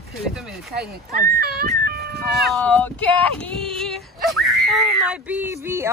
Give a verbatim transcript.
Kijk, kijk, kijk. Oh, Kaggy. Oh, my baby.